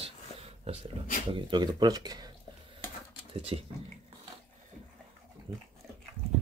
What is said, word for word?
알았어, 일로 여기 여기다 뿌려줄게. 됐지? 응?